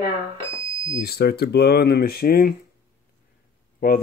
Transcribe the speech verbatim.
Now. You start to blow on the machine.